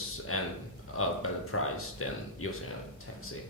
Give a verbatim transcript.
and a better price than using a taxi.